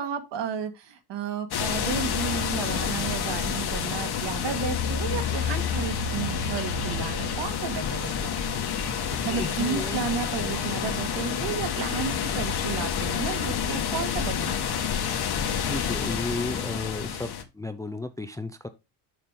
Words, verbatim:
आप अ अ, पैदल दूरी लगाना या जॉगिंग करना ज़्यादा बेस्ट है या प्लान पर चलाना, कौन-सा बेटर है? मतलब जीन्स देखिए लाना पहले ज़्यादा बेटर है या प्लान पर चलाते हैं ना, वो वो कौन-सा बेटर है? देखिए, ये अ, सब मैं बोलूँगा पेशेंस का